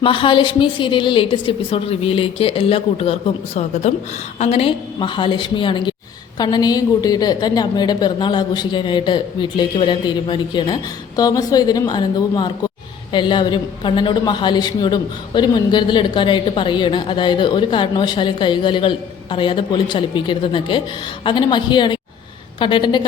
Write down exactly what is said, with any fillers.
മഹാലക്ഷ്മി സീരിയലിലെ latest episode റിവ്യൂയിലേക്ക് എല്ലാ കൂട്ടുകാർക്കും സ്വാഗതം. അങ്ങനെ മഹാലക്ഷ്മിയാണെങ്കിൽ കണ്ണനെയും കൂട്ടിയിട്ട് തൻ്റെ അമ്മയുടെ പിറന്നാൾ ആഘോഷിക്കാനായിട്ട് വീട്ടിലേക്ക് വരാൻ തീരുമാനിക്കുകയാണ്. തോമസ് വൈദ്യനും അനന്തവും മാർക്കും എല്ലാവരും കണ്ണനോടും മഹാലക്ഷ്മിയോടും ഒരു മുൻകരുതൽ എടുക്കാനായിട്ട് പറയുകയാണ്. അതായത് ഒരു കാരണവശാലും കൈകാലുകൾ അറിയാതെ പോലും ചലിപ്പിക്കരുതെന്നൊക്കെ. അങ്ങനെ മഹിയാണെങ്കിൽ കണ്ണേട്ടൻ്റെ